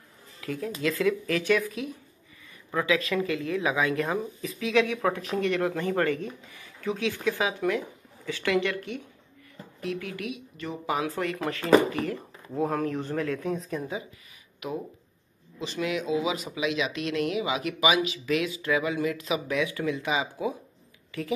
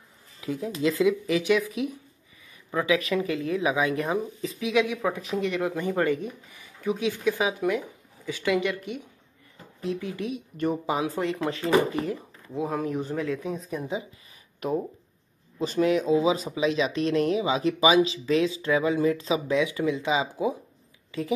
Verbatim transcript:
ठीक है, ये सिर्फ एच एफ की प्रोटेक्शन के लिए लगाएंगे हम। स्पीकर की प्रोटेक्शन की ज़रूरत नहीं पड़ेगी क्योंकि इसके साथ में स्ट्रेंजर की टी टी टी जो पाँच सौ एक मशीन होती है वो हम यूज़ में लेते हैं इसके अंदर, तो उसमें ओवर सप्लाई जाती ही नहीं है। बाकी पंच, बेस, ट्रेबल, मिड सब बेस्ट मिलता है आपको। ठीक है।